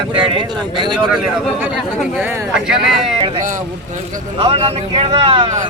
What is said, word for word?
actually ಅವ್ರು ನನ್ನ ಕೇಳ್ದ